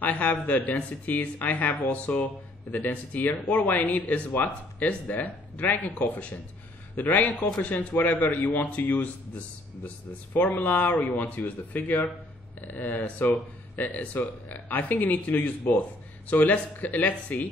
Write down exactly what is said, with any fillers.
I have the densities, I have also the density here. All what I need is what? Is the dragging coefficient. The dragging coefficient, whatever you want to use this this, this formula, or you want to use the figure. Uh, so uh, so I think you need to use both. So let's let's see.